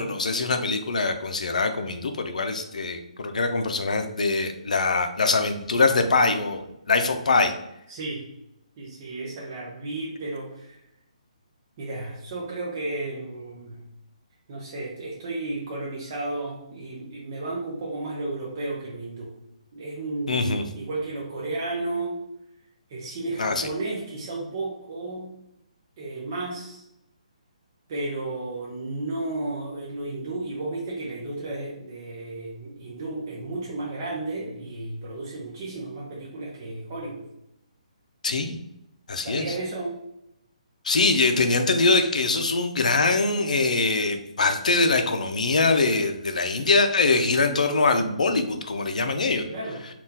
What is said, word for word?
no sé si es una película considerada como hindú, pero igual este, creo que era con personajes de la- las aventuras de Pi o Life of Pi. Sí, y sí, esa la vi, pero mira, yo creo que, mm, no sé, estoy colonizado y, y me banco un poco más lo europeo que lo hindú. Es un- Ujú. igual que lo coreano, el cine Ah, sí. japonés quizá un poco eh, más, pero no es lo hindú. Y vos viste que la industria de, de hindú es mucho más grande y produce muchísimas más películas que Hollywood. Sí, así ¿Sabías es. eso? Sí, yo tenía entendido de que eso es un gran eh, parte de la economía de, de la India, eh, gira en torno al Bollywood, como le llaman ellos. Claro.